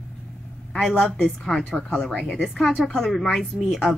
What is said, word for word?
I love this contour color right here. This contour color reminds me of